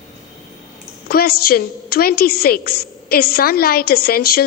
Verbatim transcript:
Question twenty-six. Is sunlight essential